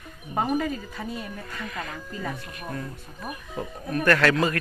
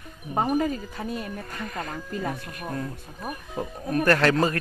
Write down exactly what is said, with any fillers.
boundary the thani me thangka lang pila so ho so ho umte hai